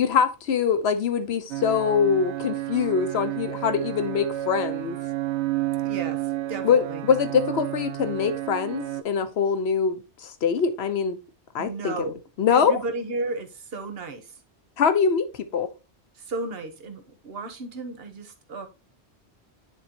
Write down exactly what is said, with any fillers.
You'd have to like, you would be so confused on he how to even make friends. Yes, Wa definitely. was it difficult for you to make friends in a whole new state? I mean, I think it would No. No? Everybody here is so nice. How do you meet people? So nice. In Washington, I just, ugh.